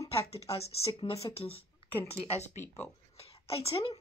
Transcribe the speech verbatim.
impacted us significantly as people. A turning